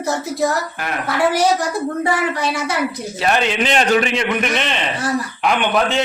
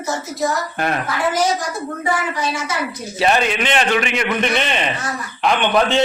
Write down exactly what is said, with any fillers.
யாரு என்னையா சொல்றீங்க குண்டுன்னு? ஆமா பாத்தியா?